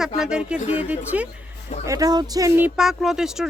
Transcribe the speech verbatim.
আপনাদেরকে দিয়ে দিচ্ছি। এটা হচ্ছে নিপা ক্লথ স্টোর